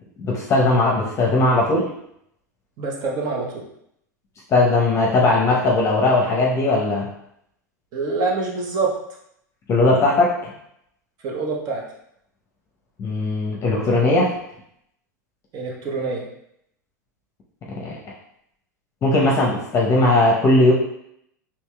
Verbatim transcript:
بتستخدم بتستخدمها على طول؟ بستخدمها على طول. بتستخدم تبع المكتب والأوراق والحاجات دي ولا لا مش بالظبط. في الأوضة بتاعتك؟ في الأوضة بتاعتي. مم، إلكترونية؟ إلكترونية. آه، ممكن مثلا بتستخدمها كل يوم؟